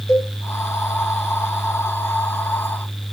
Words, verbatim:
(no speech)